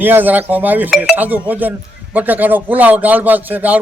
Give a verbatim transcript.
નિયાઝ રાખવામાં આવી છે. સાદું ભોજન, બટાકાનો પુલાવ, દાળ ભાત છે, દાળ